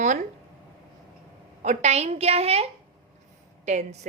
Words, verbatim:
on और time क्या है टेन